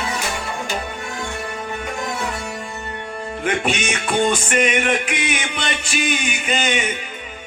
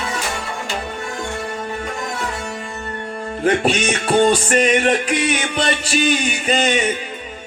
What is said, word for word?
रफीकों से रकीब बची है,